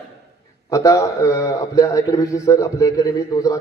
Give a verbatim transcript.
आता आपल्या अकॅडमीचे सर आपल्या अकॅडमी दोन हजार